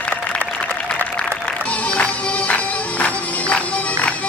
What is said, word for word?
(no speech)